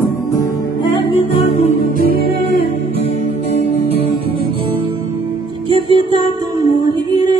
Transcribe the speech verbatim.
evitato morire.